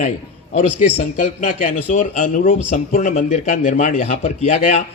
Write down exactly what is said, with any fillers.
और उसके संकल्पना के अनुसार अनुरूप संपूर्ण मंदिर का निर्माण यहाँ पर किया गया।